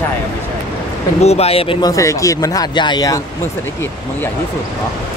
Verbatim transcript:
ใช่ครับไม่ใช่เป็นดูไบเป็นเมืองเศรษฐกิจเหมือนหาดใหญ่อะเมืองเศรษฐกิจเมืองใหญ่ที่สุดเนาะ